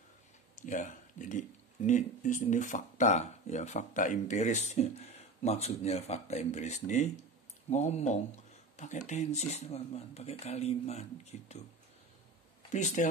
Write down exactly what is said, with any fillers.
Ya, jadi ini ini fakta, ya fakta empiris. Maksudnya fakta empiris ini ngomong pakai tensis, teman-teman, pakai kalimat gitu. Please tell